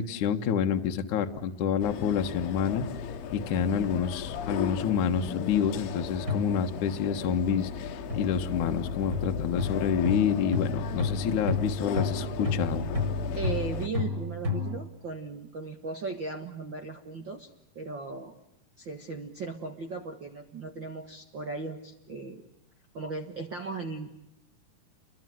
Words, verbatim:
infección que, bueno, empieza a acabar con toda la población humana y quedan algunos, algunos humanos vivos, entonces es como una especie de zombies y los humanos como tratando de sobrevivir y bueno, no sé si la has visto o la has escuchado. Eh, vi el primer capítulo con, con mi esposo y quedamos en verla juntos, pero se, se- se nos complica porque no, no tenemos horarios, eh, como que estamos en,